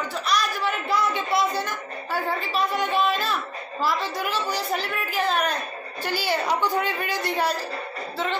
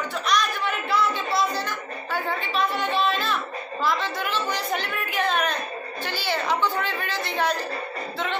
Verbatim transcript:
जो आज हमारे गांव के पास है ना, हमारे घर के पास वाला गांव है ना, वहाँ पे दुर्गा पूजा सेलिब्रेट किया जा रहा है। चलिए आपको थोड़ी वीडियो दिखा दुर्गा